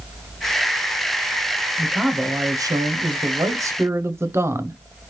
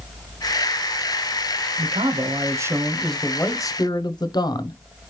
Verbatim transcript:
The kava, I assume, is the white spirit of the dawn.